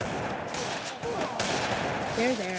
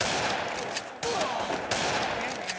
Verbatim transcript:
They're there.